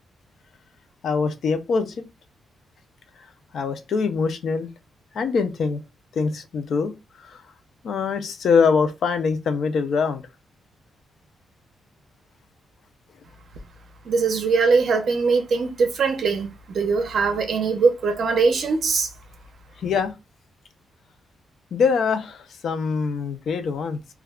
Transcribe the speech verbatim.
I was the opposite. I was too emotional and didn't think things through. Uh, it's uh, about finding the middle ground. This is really helping me think differently. Do you have any book recommendations? Yeah, there are some great ones.